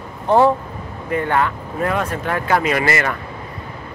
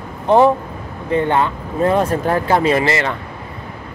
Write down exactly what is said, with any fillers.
o de la nueva central camionera.